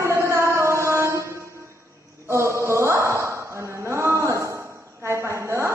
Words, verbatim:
बघत आपण अ अ अननस. काय पाहिलं?